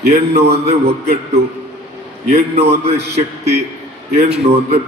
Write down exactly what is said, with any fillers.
ಹೆಣ್ಣು ಅಂದ್ರೆ ಒಗ್ಗಟ್ಟು, ಹೆಣ್ಣು ಅಂದ್ರೆ ಶಕ್ತಿ, ಹೆಣ್ಣು ಅಂದ್ರೆ